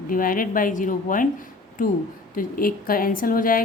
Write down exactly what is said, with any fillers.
Divided by zero point two, तो एक cancel हो जाएगा।